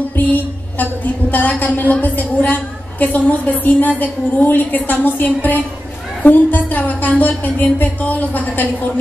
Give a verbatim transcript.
P R I, la diputada Carmen López Segura, que somos vecinas de Curul y que estamos siempre juntas trabajando al pendiente de todos los bajacalifornianos.